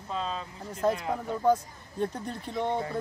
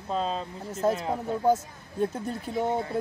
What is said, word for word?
म्हणजे साईज पण जवळपास एक ते दीड किलो